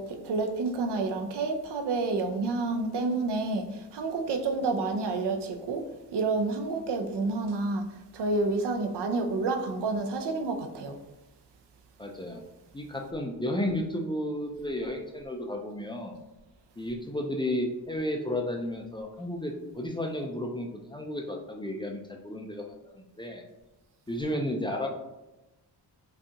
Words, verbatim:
블랙핑크나 이런 케이팝의 영향 때문에 한국이 좀 더 많이 알려지고 이런 한국의 문화나 저희의 위상이 많이 올라간 거는 사실인 것 같아요. 맞아요. 이 가끔 여행 유튜브들의 여행 채널도 가보면 이 유튜버들이 해외에 돌아다니면서 한국에 어디서 왔냐고 물어보면 보통 한국에서 왔다고 얘기하면 잘 모르는 데가 많았는데 요즘에는 이제 아랍